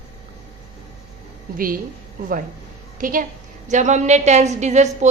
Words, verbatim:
We Y. ठीक है, जब हमने टेंस डिजिट्स